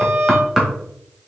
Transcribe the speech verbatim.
(no speech)